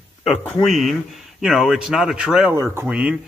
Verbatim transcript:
a queen. You know, it's not a trailer queen.